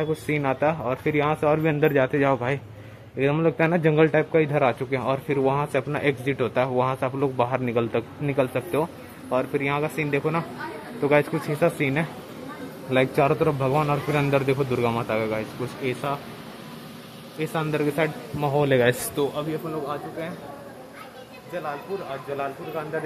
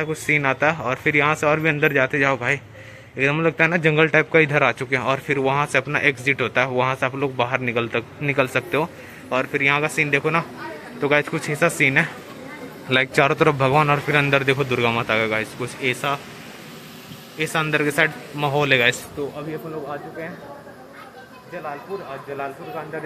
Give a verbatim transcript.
कुछ सीन आता है। और फिर यहाँ से और भी अंदर जाते जाओ भाई, एकदम लगता है ना जंगल टाइप का इधर आ चुके हैं। और फिर वहाँ से अपना एग्जिट होता है, वहाँ से आप लोग बाहर निकल तक निकल सकते हो। और फिर यहाँ का सीन देखो ना, तो गाइस कुछ ऐसा सीन है, लाइक चारों तरफ भगवान और फिर अंदर देखो दुर्गा माता का गाइस, कुछ ऐसा ऐसा अंदर के साइड माहौल है गाइस। तो अभी अपन लोग आ चुके हैं जलालपुर, और जलालपुर का अंदर